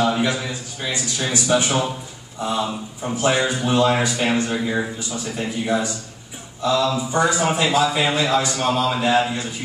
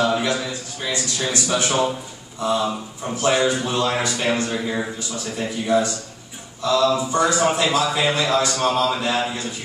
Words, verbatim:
Uh, you guys made this experience extremely special. Um, from players, Blue Liners, families that are here, just want to say thank you guys. Um, first, I want to thank my family, obviously my mom and dad. You guys are huge.